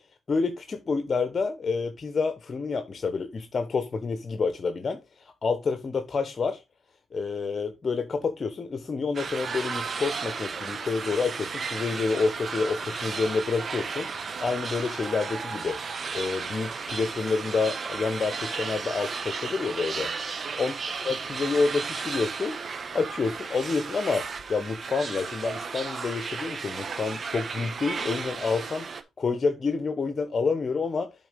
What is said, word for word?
Böyle küçük boyutlarda, eee, pizza fırını yapmışlar, böyle üstten tost makinesi gibi açılabilen. Alt tarafında taş var. Eee, böyle kapatıyorsun, ısınıyor. Ondan sonra böyle bir tost makinesi gibi yukarı doğru açıyorsun. Pizzayı böyle ortasına, o taşın üzerine bırakıyorsun. Aynı böyle şeylerdeki gibi. Eee, büyük pide fırınlarında yanında ateş kenarda altı taşıdır ya böyle. Ondan pizzayı orada pişiriyorsun. Açıyorsun, alıyorsun ama ya mutfağım, ya şimdi ben İstanbul'da yaşadığım için mutfağım çok büyük değil. O yüzden alsam koyacak yerim yok. O yüzden alamıyorum ama